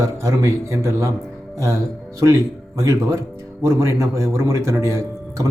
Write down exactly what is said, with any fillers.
அருமை என்றெல்லாம் சொல்லி மகிழ்பவர் ஒரு முறை என்ன ஒரு முறை தன்னுடைய